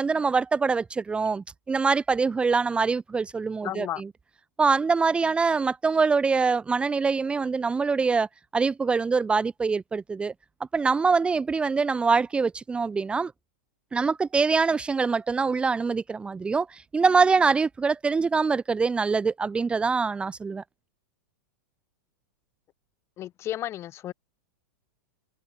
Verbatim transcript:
வந்து நம்ம வருத்தப்பட வச்சுடுறோம். இந்த மாரி பதிவுகள்லாம் நம்ம அறிவிப்புகள் சொல்லும்போது ஆமா. அப்டின்ட்டு. அப்ப அந்த மாரியான மத்தவங்களுடைய மனநிலையுமே வந்து நம்மளுடைய அறிவிப்புகள் வந்து ஒரு பாதிப்பை ஏற்படுத்துது. அப்ப நம்ம வந்து எப்படி வந்து நம்ம வாழ்க்கைய வச்சுக்கணும் அப்டின்னா, நமக்கு தேவையான விஷயங்கள மட்டும் தான் உள்ள அனுமதிக்கிற மாதிரியும், இந்த மாதிரியான அறிவிப்புகள தெரிஞ்சுக்காம இருக்கிறதே நல்லது அப்டின்றதான் நான் சொல்லுவேன். நிச்சயமா நீங்க சொல்